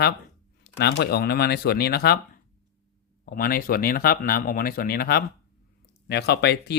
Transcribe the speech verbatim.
ครับน้ำค่อยออกมาในส่วนนี้นะครับออกมาในส่วนนี้นะครับน้ำออกมาในส่วนนี้นะครับแล้วเข้าไปที่